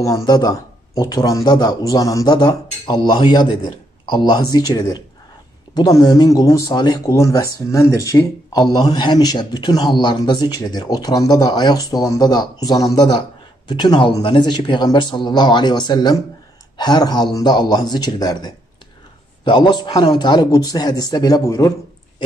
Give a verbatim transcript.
olanda da, oturanda da, uzananda da Allah'ı yad edir, Allah'ı zikr edir. Bu da mümin kulun, salih kulun vəsfindəndir ki, Allah'ı həmişə bütün hallarında zikr edir. Oturanda da, ayak üstü olanda da, uzananda da, bütün halında. Necə ki Peyğəmbər sallallahu aleyhi və səlləm hər halında Allah'ı zikr edərdi. Və Allah subhanehu ve teala qudsi hədisdə belə buyurur: